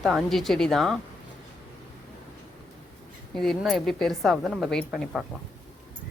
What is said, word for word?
அஞ்சு செடி தான். இது இன்னும் எப்படி பெருசாகுது நம்ம வெயிட் பண்ணி பார்க்கலாம்.